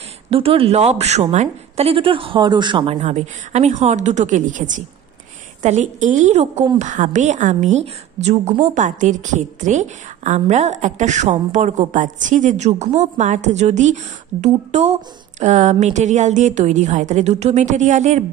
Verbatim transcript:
দুটোর লব সমান, তাহলে দুটোর হরও সমান হবে। আমি হর দুটোকে লিখেছি। তাহলে এই রকমভাবে আমি যুগ্মপাতের ক্ষেত্রে আমরা একটা সম্পর্ক পাচ্ছি যে যুগ্মপাত যদি দুটো মেটেরিয়াল দিয়ে তৈরি হয়, তাহলে দুটো মেটেরিয়ালের